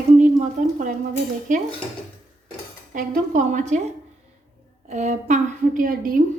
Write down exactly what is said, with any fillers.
এক মিনিট মতন কড়াইয়ের মধ্যে রেখে একদম কম আছে পাউরুটি আর ডিম